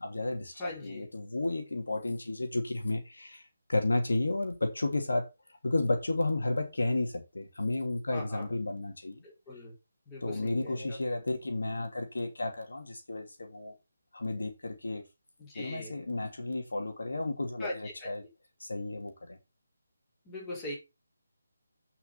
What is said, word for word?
आप ज़्यादा डिस्ट्रैक्ट नहीं है। तो वो एक इम्पॉर्टेंट चीज़ है जो कि हमें करना चाहिए। और बच्चों के साथ, बिकॉज बच्चों को हम हर बार कह नहीं सकते, हमें उनका एग्जाम्पल बनना चाहिए। बिल्कुल तो मेरी कोशिश ये रहती है कि मैं आकर के क्या कर रहा हूँ जिसकी वजह से वो हमें देख करके से नेचुरली फॉलो करें, या उनको जो लगे अच्छा है सही है वो करें। बिल्कुल सही।